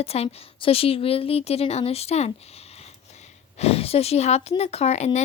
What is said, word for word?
time, so she really didn't understand. So she hopped in the car and then